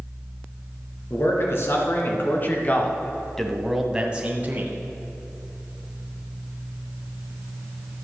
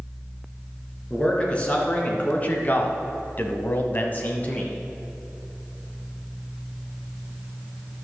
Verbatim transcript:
The work of a suffering and tortured God, did the world then seem to me.